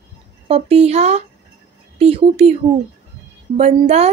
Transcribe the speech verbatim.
पपीहा, पीहू पीहू, बंदर